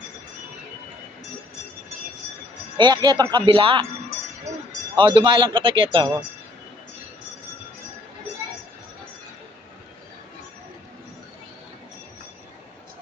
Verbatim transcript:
Eh, akyat ang kabila. O, oh, dumalang katakit, o.